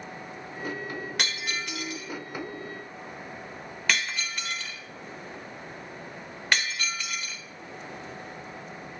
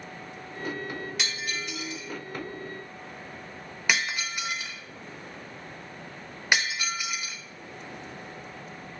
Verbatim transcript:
(no speech)